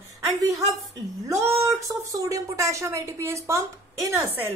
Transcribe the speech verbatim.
and we have lots of sodium potassium A T P ase pump in a cell.